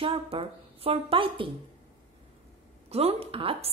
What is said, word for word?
sharper for biting. Grown-ups